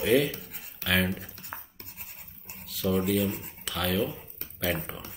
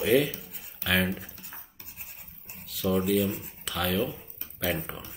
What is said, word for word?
A and sodium thiopentone.